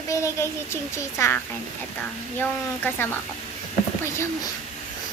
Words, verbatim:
Binigay si Ching Chi sa akin. Ito, yung kasama ko. Payam.